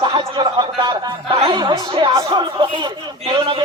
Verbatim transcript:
তাহাজ্জুদের হকদার, তারাই হচ্ছে আসল ফকির।